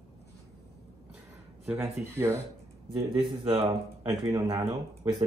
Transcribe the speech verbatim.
So you can see here, this is the Adreno Nano with the